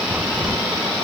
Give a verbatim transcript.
(no speech)